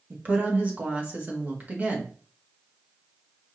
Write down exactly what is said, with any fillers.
He put on his glasses and looked again.